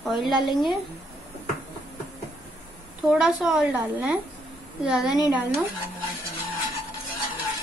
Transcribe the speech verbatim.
Oil डालेंगे, थोड़ा सा ऑयल डालना है, ज्यादा नहीं डालना।